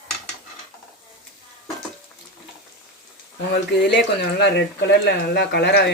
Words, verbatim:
உங்களுக்கு இதிலே கொஞ்சம் நல்லா ரெட் கலரில் நல்லா கலராக